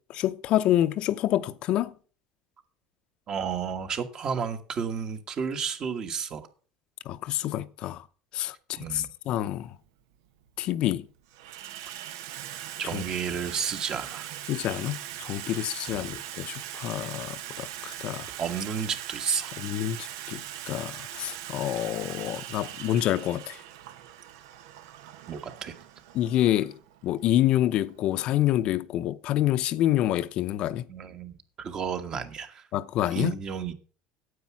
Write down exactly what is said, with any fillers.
소파 정도? 소파보다 더 크나? 어, 소파만큼 클 수도 있어. 아, 클 수가 있다. 음, 책상, 티비. 전기를 쓰지 않아. 쓰지 않아? 전기를 쓰지 않을 때 소파보다 크다. 없는 집도 있어. 없는 집도 있다. 어, 나 뭔지 알 것 같아. 뭐 같아? 이게 뭐 이 인용도 있고 사 인용도 있고 뭐 팔 인용, 십 인용 막 이렇게 있는 거 아니야? 음, 그거는 아니야. 아, 그거 아니야? 이 인용이,